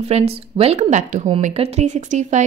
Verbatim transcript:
Friends, welcome back to Homemaker three sixty-five.